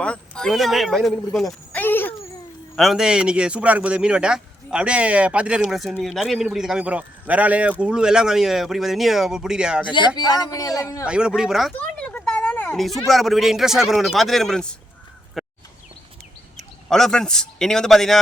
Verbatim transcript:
இவங்க வந்து பயங்கர மீன் பிடிப்பாங்க. ஆனால் வந்து இன்னைக்கு சூப்பராக இருக்கும் போது மீன் வேட்டை அப்படியே பார்த்துட்டே இருக்கு ஃப்ரெண்ட்ஸ். நீங்கள் நிறைய மீன் பிடிக்க காமி போகிறோம். விரால் குழு எல்லாம் காமி பிடிப்பது. நீ பிடிக்கிறியா? இவனை பிடிக்க போகிறான். இன்னைக்கு சூப்பராக இருப்ப வீடியோ இன்ட்ரெஸ்டாக இருப்போம். பார்த்துட்டே இருக்கு ஃப்ரெண்ட்ஸ். ஹலோ ஃப்ரெண்ட்ஸ், இன்னைக்கு வந்து பார்த்தீங்கன்னா